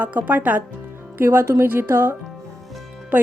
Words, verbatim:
कपाटात किंवा तुम्ही जिथं